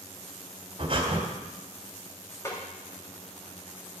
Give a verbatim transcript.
(no speech)